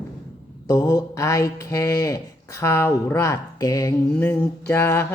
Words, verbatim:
ตัวไอแค่ข้าวราดแกงหนึ่งจาน